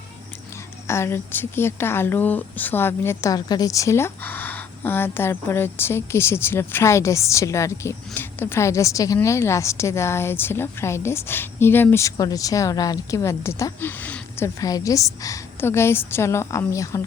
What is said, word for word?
আর হচ্ছে কি একটা আলু সোয়াবিনের তরকারি ছিল, তারপরে হচ্ছে কিসে ছিল ফ্রাইড রাইস ছিল আর কি। তো ফ্রাইড রাইসটা এখানে লাস্টে দেওয়া হয়েছিল, ফ্রাইড রাইস নিরামিষ করেছে ওরা আর কি বার্থডেটা। তো ফ্রাইড রাইস। তো গাইস চলো আমি এখন